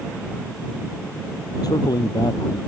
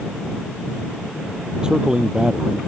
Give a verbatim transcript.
Circling battery